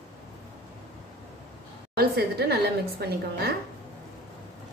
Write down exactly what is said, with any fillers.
சேர்த்துட்டு நல்லா மிக்ஸ் பண்ணிக்கோங்க.